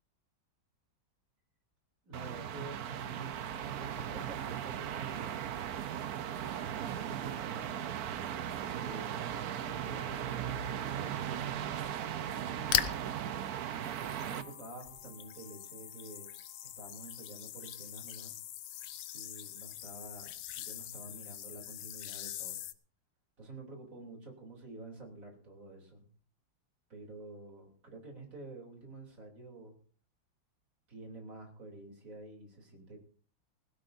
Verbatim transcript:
Preocupaba justamente el hecho de que estábamos ensayando por escenas nomás y no estaba, yo no estaba mirando la continuidad de todo. Entonces me preocupó mucho cómo se iba a ensamblar todo eso. Pero creo que en este último ensayo tiene más coherencia y se siente